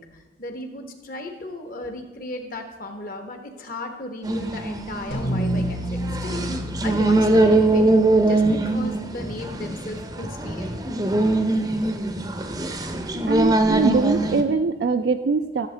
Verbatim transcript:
The reboots try to uh, recreate that formula, but it's hard to reboot the entire vibe, I can say. Still, I watch them anyway, just because the name themselves hooks me in. And uh, don't even uh, get me started